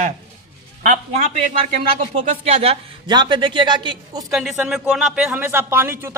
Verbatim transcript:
आप वहाँ पे एक बार कैमरा को फोकस किया जाए, जहाँ पे देखिएगा कि उस कंडीशन में कोना पे हमेशा पानी चूता